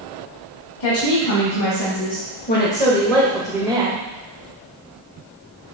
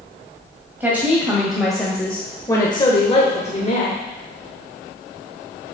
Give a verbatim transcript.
Catch me coming to my senses when it's so delightful to be mad.